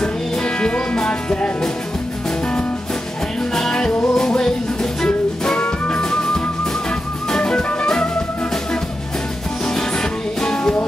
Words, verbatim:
Said you're my daddy, and I always be true. She said you're